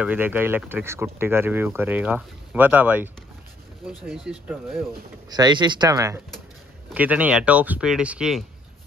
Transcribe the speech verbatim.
अभी देखा electric scooty का रिव्यू करेगा। बता भाई। वो सही सिस्टम है वो। सही सिस्टम है। कितनी है टॉप स्पीड इसकी?